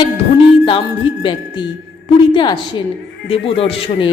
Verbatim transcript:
এক ধনী দাম্ভিক ব্যক্তি পুরীতে আসেন দেবদর্শনে।